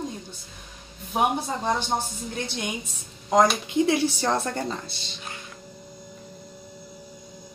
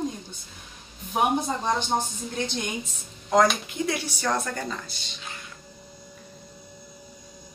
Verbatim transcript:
Amigos, vamos agora aos nossos ingredientes. Olha que deliciosa ganache.